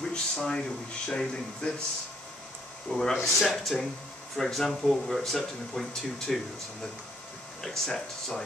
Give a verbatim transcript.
Which side are we shading this? Well, we're accepting, for example, we're accepting the point two two, that's on the accept side.